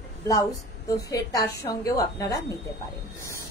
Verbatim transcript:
Blouse, তো সে তার সঙ্গেও আপনারা নিতে পারেন।